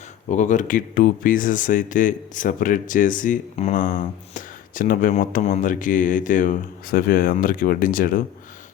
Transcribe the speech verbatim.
ఒక్కొక్కరికి two pieces అయితే separate చేసి మన చిన్నబ్బాయి మొత్తం అందరికీ అయితే సఫీ అందరికీ వడ్డించాడు.